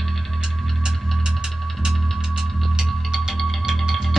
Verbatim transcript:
(no speech)